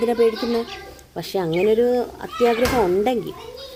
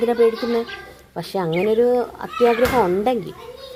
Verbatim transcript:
ഇതിനെ പേടിക്കുന്നത്. പക്ഷെ അങ്ങനൊരു അത്യാഗ്രഹം ഉണ്ടെങ്കിൽ